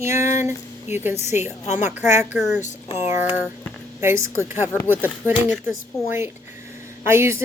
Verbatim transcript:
And you can see all my crackers are basically covered with the pudding at this point. I used